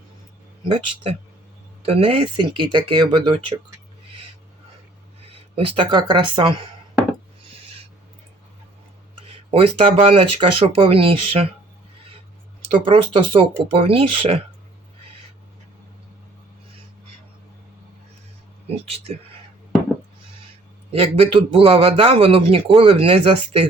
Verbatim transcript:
Бачите? Тонесенький такий ободочок. Ось така краса. Ось та баночка, що повніше. То просто соку повніше. Бачите? Якби тут була вода, воно б ніколи б не застигло.